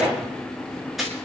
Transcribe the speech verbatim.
(no speech)